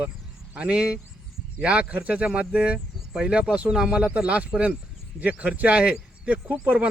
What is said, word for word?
आणि या खर्चाच्या मध्ये पहिल्यापासून आम्हाला तर लास्टपर्यंत जे खर्च आहे ते खूप प्रमाणात